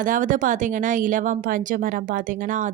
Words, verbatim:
அதாவது பார்த்திங்கன்னா இலவம் பஞ்சு மரம் பார்த்திங்கன்னா